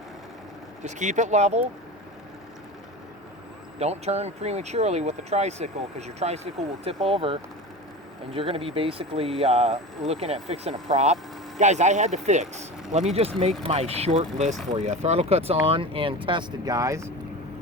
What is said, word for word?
Just keep it level. Don't turn prematurely with the tricycle, because your tricycle will tip over and you're going to be basically uh, looking at fixing a prop. Guys, I had to fix. Let me just make my short list for you. Throttle cuts on and tested, guys.